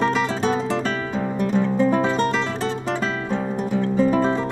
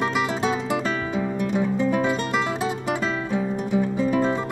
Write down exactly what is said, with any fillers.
(no speech)